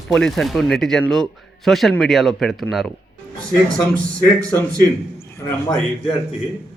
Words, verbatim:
Police అంటూ నెటిజన్లు social మీడియాలో పెడుతున్నారు. షేక్ శంషీన్ అనే అమ్మాయి విద్యార్థి